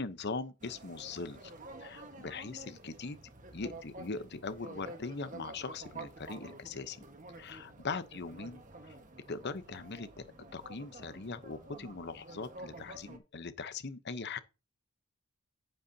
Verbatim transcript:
نظام اسمه الظل، بحيث الجديد يقضي يقضي أول وردية مع شخص من الفريق الأساسي. بعد يومين تقدري تعملي ت- تقييم سريع وخدي ملاحظات لتحسين لتحسين أي حاجة